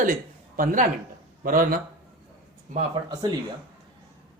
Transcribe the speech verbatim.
पंधरा मिनिटं, बरोबर ना? मग आपण असं लिहूया,